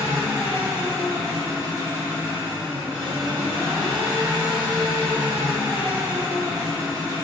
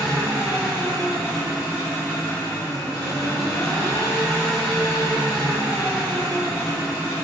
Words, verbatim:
(no speech)